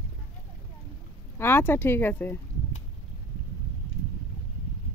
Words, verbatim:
আচ্ছা ঠিক আছে।